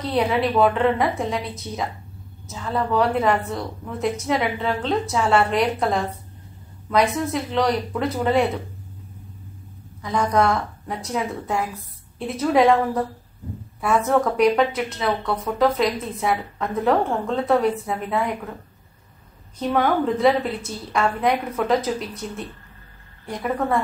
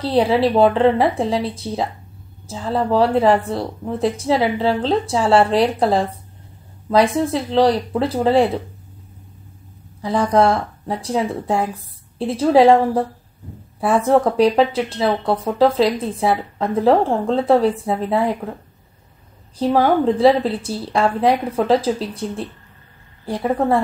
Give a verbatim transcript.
ఎర్రని బార్డర్ ఉన్న తెల్లని చీర చాలా బాగుంది రాజు. నువ్వు తెచ్చిన రెండు రంగులు చాలా రేర్ కలర్స్, మైసూర్ సిల్క్లో ఎప్పుడు చూడలేదు. అలాగా, నచ్చినందుకు థ్యాంక్స్. ఇది చూడు ఎలా ఉందో. రాజు ఒక పేపర్ చుట్టిన ఒక ఫోటో ఫ్రేమ్ తీశాడు. అందులో రంగులతో వేసిన వినాయకుడు. హిమ మృదులను పిలిచి ఆ వినాయకుడి ఫోటో చూపించింది. ఎక్కడ కొన్నారు